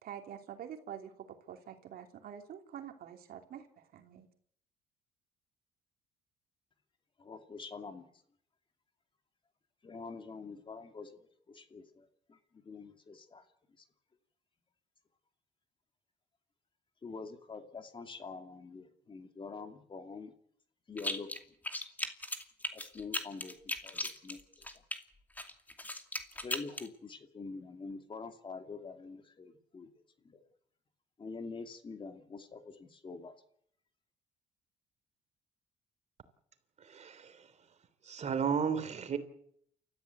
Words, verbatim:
تهدیه‌ات را بدید. بازی خوب و پرفکت براتون آرزو میکنم. آقای شادمهر بفرمایید. آقا خوشحالم هست. ریحانه جان امیدوارم بازی خوش بگذره. میدونم چه سختی نیست. تو بازی کارت دستم شهروندیه. امیدوارم با هم دیالوگ کنیم. پس نمیخوام بهتون تارگت نکنم. خیلی خوب گوشتون میدم. امیدوارم فردا برنده خیلی خوبی بهتون بده. من یه نکس میدم. مصطفی جون صحبت. سلام، خیلی